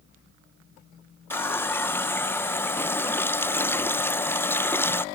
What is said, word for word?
(no speech)